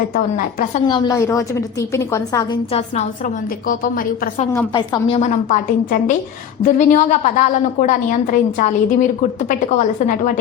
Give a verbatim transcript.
అయితే ఉన్నాయి. ప్రసంగంలో ఈరోజు మీరు తీపిని కొనసాగించాల్సిన అవసరం ఉంది. కోపం మరియు ప్రసంగంపై సంయమనం పాటించండి. దుర్వినియోగ పదాలను కూడా నియంత్రించాలి. ఇది మీరు గుర్తుపెట్టుకోవలసినటువంటి